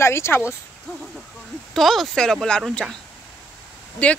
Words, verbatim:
David, chavos. Todos se lo volaron ya. De